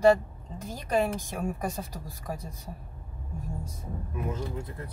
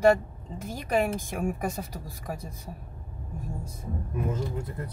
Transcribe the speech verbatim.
Двигаемся, мне кажется, автобус катится вниз. Может быть, и катится.